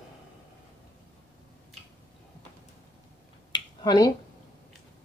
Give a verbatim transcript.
honey.